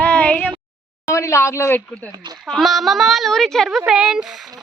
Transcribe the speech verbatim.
Log లో పెట్టుకుంటాను. మా అమ్మమ్మ వాళ్ళ ఊరి చెరువు ఫ్రెండ్స్.